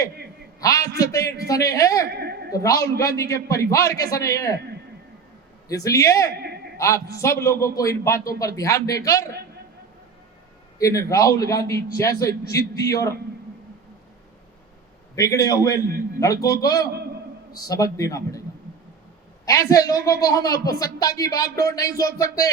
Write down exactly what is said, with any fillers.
हाथ से सने हैं तो राहुल गांधी के परिवार के सने हैं। इसलिए आप सब लोगों को इन बातों पर ध्यान देकर इन राहुल गांधी जैसे जिद्दी और बिगड़े हुए लड़कों को सबक देना पड़ेगा। ऐसे लोगों को हम सत्ता की बागडोर नहीं सौंप सकते।